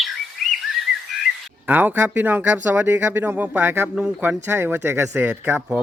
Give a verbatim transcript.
เอาครับพี่น้องครับสวัสดีครับพี่น้องปองปายครับนุ่มขวัญชัยหัวใจเกษตรครับผม